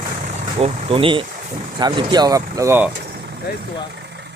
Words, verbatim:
โอ้ตรงนี้สามสิบเที่ยวครับแล้วก็ได้ตัว